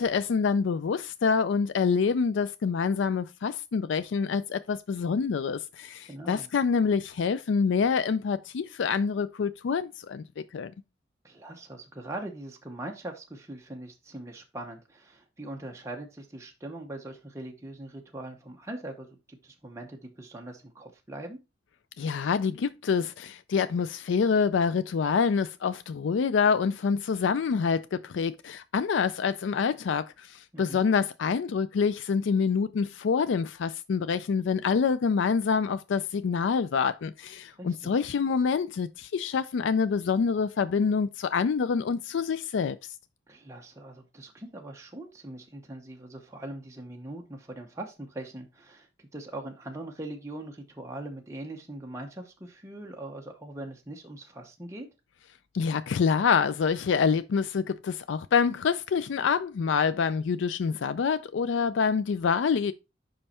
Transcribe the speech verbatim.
essen dann bewusster und erleben das gemeinsame Fastenbrechen als etwas Besonderes. Das Genau. kann nämlich helfen, mehr Empathie für andere Kulturen zu entwickeln. Klasse. Also gerade dieses Gemeinschaftsgefühl finde ich ziemlich spannend. Wie unterscheidet sich die Stimmung bei solchen religiösen Ritualen vom Alltag? Also gibt es Momente, die besonders im Kopf bleiben? Ja, die gibt es. Die Atmosphäre bei Ritualen ist oft ruhiger und von Zusammenhalt geprägt, anders als im Alltag. Mhm. Besonders eindrücklich sind die Minuten vor dem Fastenbrechen, wenn alle gemeinsam auf das Signal warten. Und Richtig. solche Momente, die schaffen eine besondere Verbindung zu anderen und zu sich selbst. Klasse. Also das klingt aber schon ziemlich intensiv. Also vor allem diese Minuten vor dem Fastenbrechen. Gibt es auch in anderen Religionen Rituale mit ähnlichem Gemeinschaftsgefühl, also auch wenn es nicht ums Fasten geht? Ja klar, solche Erlebnisse gibt es auch beim christlichen Abendmahl, beim jüdischen Sabbat oder beim Diwali.